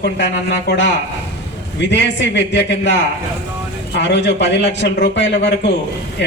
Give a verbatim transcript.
కుంటానన్నా కూడా విదేశీ విద్య కింద ఆ రోజు పది లక్షల రూపాయల వరకు